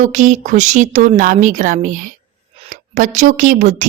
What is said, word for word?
की खुशी तो नामी ग्रामी है। बच्चों की बुद्धि